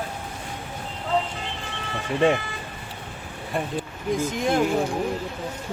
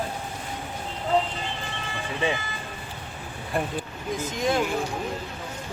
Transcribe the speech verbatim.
Sudah.